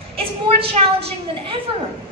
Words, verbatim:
It's more challenging than ever.